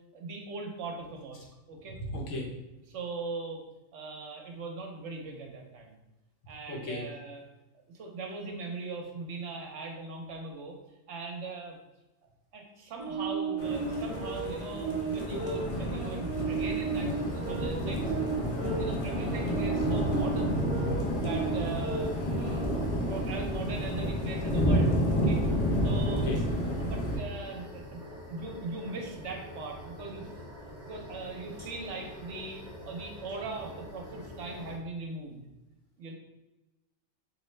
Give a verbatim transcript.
the old part of the mosque. Okay. Okay. So uh, it was not very big at that time, and Okay. uh, so that was the memory of Medina I had a long time ago, and. Uh, and somehow, uh, somehow, you know, when you when you again in that certain things, you know, everything is so modern that uh, for as modern as any place in the world. Okay, so Okay. but uh, you you miss that part because you because uh, you feel like the uh, the aura of the prophet's time has been removed. You,